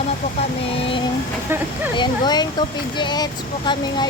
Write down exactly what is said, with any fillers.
Tama po kami. Ayan, going to P G H po kami ngayon.